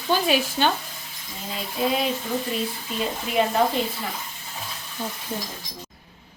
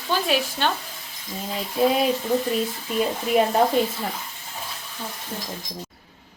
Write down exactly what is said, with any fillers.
Spoons వేసినావు? నేనైతే ఇప్పుడు త్రీ త్రీ అండ్ హాఫ్ వేసిన. ఓకే.